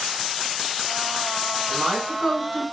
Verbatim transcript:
Am I supposed to?